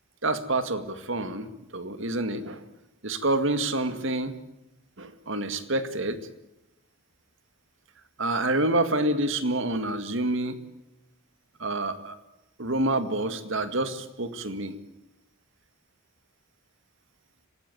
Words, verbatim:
That's part of the fun, though, isn't it? Discovering something unexpected. Uh, I remember finding this small, unassuming uh, Roma boss that just spoke to me.